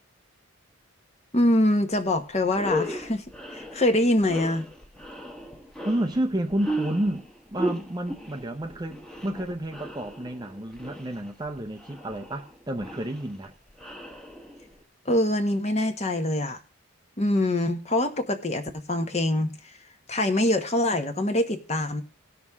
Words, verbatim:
อืมจะบอกเธอว่ารักเคยได้ยินไหมอ่ะเออชื่อเพลงคุ้นๆอ่ามันมันเดี๋ยวมันเคยมันเคยเป็นเพลงประกอบในหนังในหนังสั้นหรือในคลิปอะไรปะแต่เหมือนเคยได้ยินนะเอออันนี้ไม่แน่ใจเลยอ่ะอืมเพราะว่าปกติอาจจะฟังเพลงไทยไม่เยอะเท่าไหร่แล้วก็ไม่ได้ติดตาม